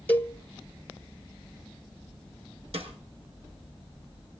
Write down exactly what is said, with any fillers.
(no speech)